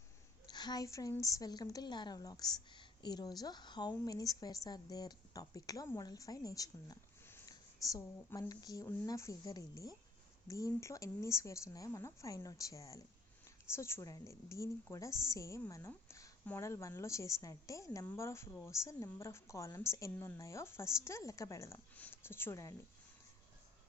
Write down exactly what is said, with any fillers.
Hi friends, welcome to Laura vlogs. ఈరోజు how many squares are there టాపిక్లో model five నేర్చుకుందాం. So మనకి ఉన్న ఫిగర్ ఇది, దీంట్లో ఎన్ని స్క్వేర్స్ ఉన్నాయో మనం ఫైండ్ అవుట్ చేయాలి. సో చూడండి, దీనికి కూడా సేమ్ మనం మోడల్ వన్లో చేసినట్టే number of rose, number of columns ఎన్ని ఉన్నాయో ఫస్ట్ లెక్క పెడదాం. సో చూడండి,